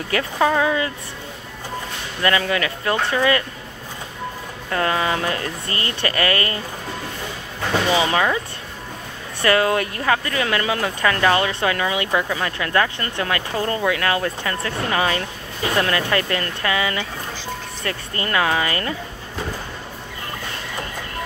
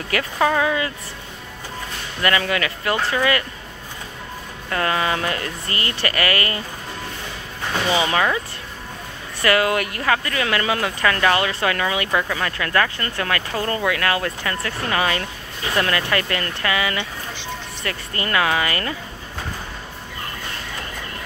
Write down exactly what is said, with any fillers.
gift cards. Then I'm going to filter it. Um, Z to A, Walmart. So you have to do a minimum of ten dollars. So I normally break up my transactions. So my total right now was ten sixty-nine. So I'm going to type in ten sixty-nine.